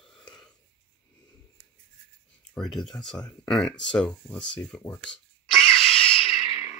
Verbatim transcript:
Or I did that side. Alright, so let's see if it works.